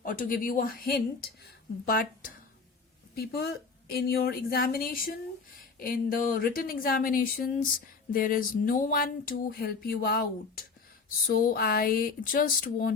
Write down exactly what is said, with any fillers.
or to give you a hint, but people, in your examination, in the written examinations, there is no one to help you out. So I just want